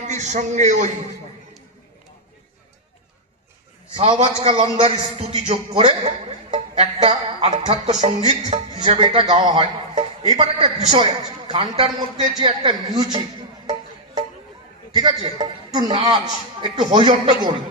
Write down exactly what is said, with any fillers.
সঙ্গে ওই শাহবাজ কালান্দার স্তুতি যোগ করে একটা আধ্যাত্ম সঙ্গীত হিসেবে এটা গাওয়া হয়। এইবার একটা বিষয় আছে, গানটার মধ্যে যে একটা মিউজিক, ঠিক আছে, একটু নাচ, একটু হই হট্টগোল,